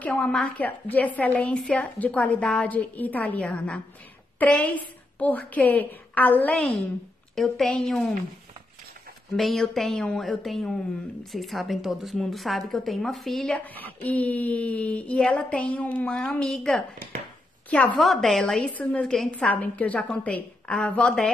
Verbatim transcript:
que é uma marca de excelência, de qualidade italiana. Três, porque além, eu tenho, bem, eu tenho, eu tenho, vocês sabem, todo mundo sabe que eu tenho uma filha e, e ela tem uma amiga que a avó dela, isso meus clientes sabem, porque eu já contei, a avó dela